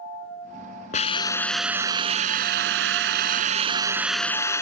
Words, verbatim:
(no speech)